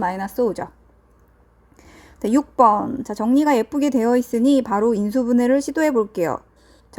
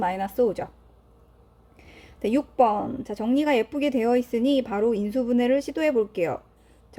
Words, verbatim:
마이너스 오죠. 자, 육 번. 자, 정리가 예쁘게 되어 있으니 바로 인수분해를 시도해 볼게요.